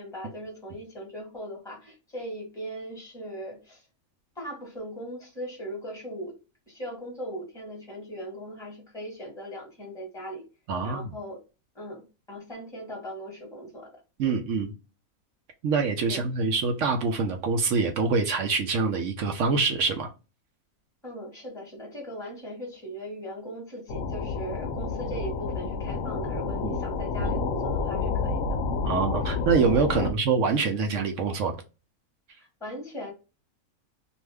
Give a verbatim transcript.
吧，就是从疫情之后的话，这一边是大部分公司是，如果是五需要工作五天的全职员工的话，是可以选择两天在家里，然啊，后嗯，然后三天到办公室工作的。嗯嗯，那也就相对，当于说，大部分的公司也都会采取这样的一个方式，是吗？嗯，是的，是的，这个完全是取决于员工自己，就是公司这一部分是开放的，如果你想在家里工作的话是可以的。啊，那有没有可能说完全在家里工作呢？完全